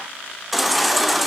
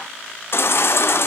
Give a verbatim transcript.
(no speech)